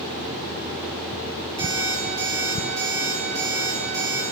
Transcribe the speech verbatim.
(no speech)